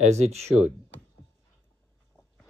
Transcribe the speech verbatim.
as it should.